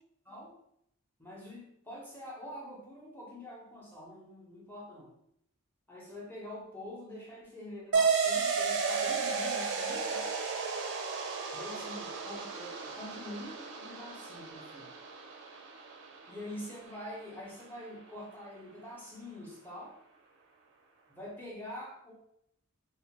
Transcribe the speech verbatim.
Então, mas pode ser ou água pura ou um pouquinho de água com sal, não, não, não importa não. Aí você vai pegar o polvo, deixar ele ferver bastante, ele está bem, e aí você vai, aí você vai cortar ele em pedacinhos e tal. Vai pegar o